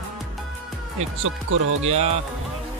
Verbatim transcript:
एक चक्कर हो गया।